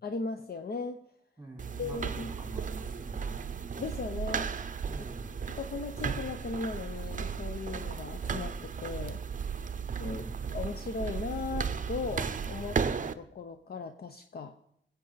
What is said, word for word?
ありますよね。うん、ですよね。この地域の国なのにそういうのが集まってて、うん、面白いなと思ったところから確か